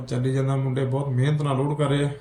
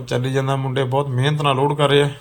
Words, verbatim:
ਚੱਲੀ ਜਾਂਦਾ, ਮੁੰਡੇ ਬਹੁਤ ਮਿਹਨਤ ਨਾਲ ਲੋਡ ਕਰ ਰਹੇ ਆ।